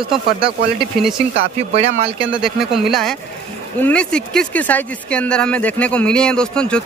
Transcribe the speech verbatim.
दोस्तों पर्दा quality finishing काफ़ी बढ़िया माल के अंदर देखने को मिला है। उन्नीस इक्कीस की साइज इसके अंदर हमें देखने को मिली है दोस्तों, जो